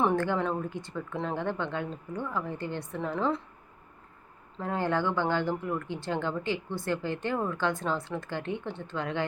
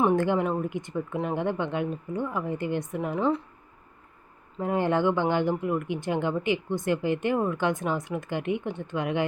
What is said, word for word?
ముందుగా మనం ఉడికించి పెట్టుకున్నాం కదా బంగాళదుంపలు, అవి అయితే వేస్తున్నాను. మనం ఎలాగో బంగాళదుంపలు ఉడికించాం కాబట్టి ఎక్కువసేపు అయితే ఉడకాల్సిన అవసరం లేదు. కర్రీ కొంచెం త్వరగా